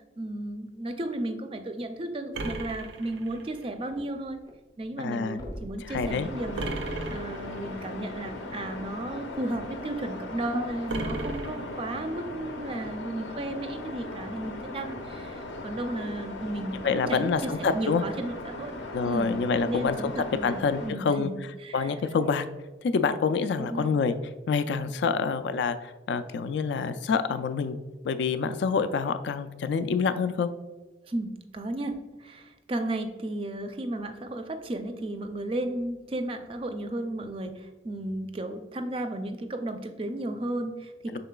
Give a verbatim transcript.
Ừm, nói chung thì mình cũng phải tự nhận thức được được là mình muốn chia sẻ bao nhiêu thôi. Nếu như mà mình À, muốn chỉ muốn chia hay sẻ đấy. những điều mà, ờ, mình cảm nhận là, à, nó phù hợp với tiêu chuẩn cộng đồng, rồi nó không có quá mức là mình khoe mẽ cái gì cả thì mình sẽ đăng. Còn đâu là Như mình vậy sẽ là vẫn tránh là chia sống sẻ thật, nhiều đúng quá không? trên mạng xã hội. Rồi, như Ừm, vậy là mình cũng nên vẫn sống sống thật thật với bản và thân chứ bình không thường. có những cái phông bạt. Thế thì bạn có nghĩ rằng là con Ừm. người ngày càng sợ, gọi là, ờ, kiểu như là, sợ ở một mình bởi vì mạng xã hội và họ càng trở nên im lặng hơn không? Có nha. Càng ngày thì, ờ, khi mà mạng xã hội phát triển ấy, thì mọi người lên trên mạng xã hội nhiều hơn, mọi người, ừm, kiểu, tham gia vào những cái cộng đồng trực tuyến nhiều hơn thì